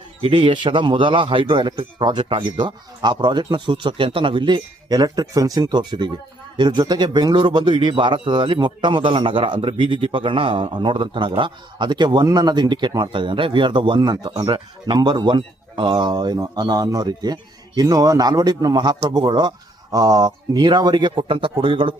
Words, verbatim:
ಇಡೀ ಏಷ್ಯಾದ ಮೊದಲ ಹೈಡ್ರೋ ಎಲೆಕ್ಟ್ರಿಕ್ ಪ್ರಾಜೆಕ್ಟ್ ಆಗಿದ್ದು. ಆ ಪ್ರಾಜೆಕ್ಟ್ ನ ಸೂಚಿಸೋಕೆ ಅಂತ ನಾವಿಲ್ಲಿ ಎಲೆಕ್ಟ್ರಿಕ್ ಫೆನ್ಸಿಂಗ್ ತೋರಿಸಿದೀವಿ. ಇದ್ರ ಜೊತೆಗೆ ಬೆಂಗಳೂರು ಬಂದು ಇಡೀ ಭಾರತದಲ್ಲಿ ಮೊಟ್ಟ ಮೊದಲ ನಗರ ಅಂದ್ರೆ ಬೀದಿ ದೀಪಗಳನ್ನ ನೋಡಿದಂತ ನಗರ. ಅದಕ್ಕೆ ಒನ್ ಅನ್ನೋದು ಇಂಡಿಕೇಟ್ ಮಾಡ್ತಾ ಇದೆ, ಅಂದ್ರೆ ವಿ ಆರ್ ದ ಒನ್ ಅಂತ, ಅಂದ್ರೆ ನಂಬರ್ ಒನ್ ಏನು ಅನ್ನೋ ಅನ್ನೋ ರೀತಿ. ಇನ್ನು ನಾಲ್ವಡಿ ಮಹಾಪ್ರಭುಗಳು ನೀರಾವರಿಗೆ ಕೊಟ್ಟಂತ ಕೊಡುಗೆಗಳು